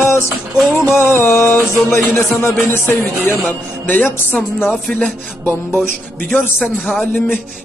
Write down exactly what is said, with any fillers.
Olmaz, ola yine sana beni sev diyemem. Ne yapsam nafile, bomboş bir görsen halimi.